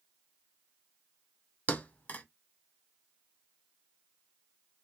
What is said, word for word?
(no speech)